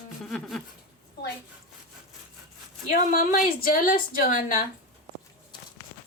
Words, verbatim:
Okay. Your mama is jealous, Johanna.